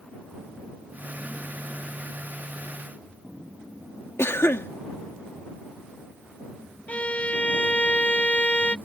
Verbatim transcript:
(no speech)